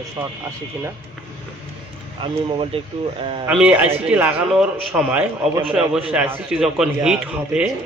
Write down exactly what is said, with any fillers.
Short আসে কিনা। আমি মোবাইলটা একটু আমি আইসিটি লাগানোর সময় অবশ্যই অবশ্যই আইসিটি যখন হিট হবে